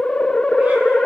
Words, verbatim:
(no speech)